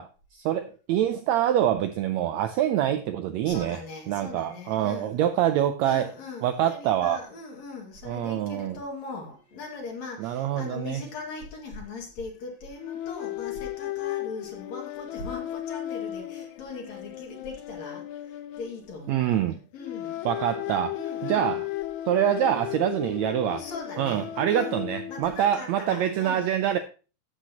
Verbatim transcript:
それインスタアドは別にもう焦んないってことでいいね。ねなんか、ねうん、了解了解、うん、分かったわ。うんうんそれでいけると思う。なのでまあ、なるほどね、あの身近な人に話していくっていうのと、まあ、せっかくあるそのワンコワンコチャンネルでどうにかできるできたらでいいと思う。うん、うん、分かった。うん、じゃあそれはじゃあ焦らずにやるわ。そうだね。うん、ありがとうね。またまた別のアジェンダで。